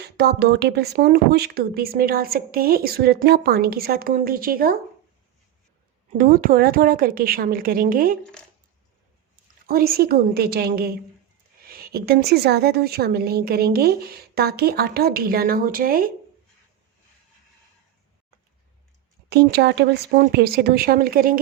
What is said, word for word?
तो आप दो टेबलस्पून खुश्क दूध भी इसमें डाल सकते हैं। इस सूरत में आप पानी के साथ गूंद लीजिएगा। दूध थोड़ा थोड़ा करके शामिल करेंगे और इसे गूंदते जाएंगे। एकदम से ज़्यादा दूध शामिल नहीं करेंगे ताकि आटा ढीला ना हो जाए। तीन चार टेबलस्पून फिर से दूध शामिल करेंगे।